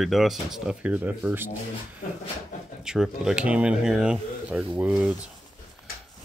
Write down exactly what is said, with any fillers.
dust and stuff here that first trip that I came in here, Tiger Woods.